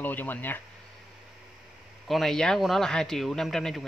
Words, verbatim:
Zalo cho mình nha. Con này giá của nó là hai triệu năm trăm năm mươi